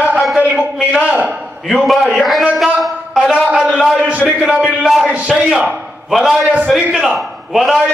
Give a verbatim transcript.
अकल मुमिना युबायनका अला अल्ला युशरिकना बिल्लाहि शैया वला यसरिकना वला